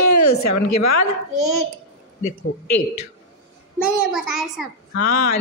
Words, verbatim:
Seven के बाद eight, देखो एट मैंने बताया सब। हाँ